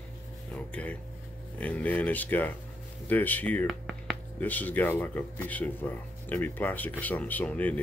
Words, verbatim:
Okay, and then it's got this here. This has got like a piece of uh, maybe plastic or something sewn in there.